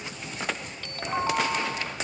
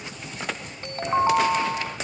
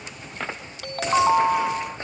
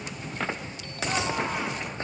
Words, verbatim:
(no speech)